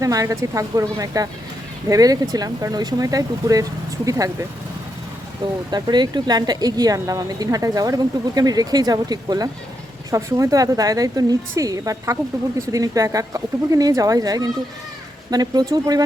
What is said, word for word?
মায়ের কাছেই থাকবো এরকম একটা ভেবে রেখেছিলাম, কারণ ওই সময়টায় টুকুরের ছুটি থাকবে। তো তারপরে একটু প্ল্যানটা এগিয়ে আনলাম আমি দিনহাটায় যাওয়ার, এবং টুকুরকে আমি রেখেই যাবো ঠিক করলাম। সবসময় তো এত দায় দায়িত্ব নিচ্ছি, এবার থাকুক টুকুর কিছুদিন একটু একা, টুকুরকে নিয়ে যাওয়াই যায়, কিন্তু মানে প্রচুর পরিমাণ